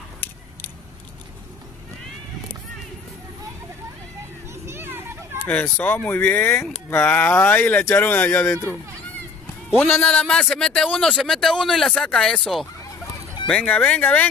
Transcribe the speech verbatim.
Eso, muy bien. Ay, la echaron allá adentro. Uno nada más, se mete uno, se mete uno y la saca eso. Venga, venga, venga.